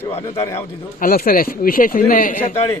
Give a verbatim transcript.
ಅಲ್ಲ ಸರ್, ವಿಶೇಷ ತಳಿ